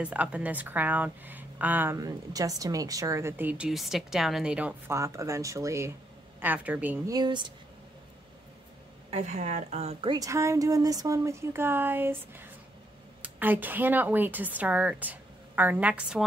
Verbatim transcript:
up in this crown, um, just to make sure that they do stick down and they don't flop eventually after being used. I've had a great time doing this one with you guys. I cannot wait to start our next one.